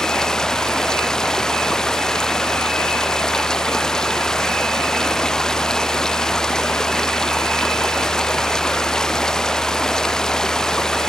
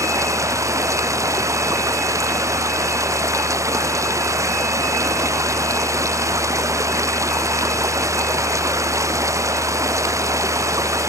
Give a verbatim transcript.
(no speech)